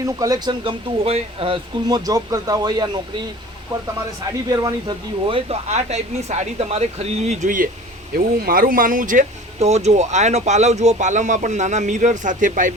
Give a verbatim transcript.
નું કલેક્શન ગમતું હોય, સ્કૂલમાં જોબ કરતા હોય યા નોકરી પર તમારે સાડી પહેરવાની થતી હોય તો આ ટાઈપની સાડી તમારે ખરીદવી જોઈએ એવું મારું માનવું છે. તો જો આ એનો પાલવ જુઓ, પાલવમાં પણ નાના મિરર સાથે પાઇપ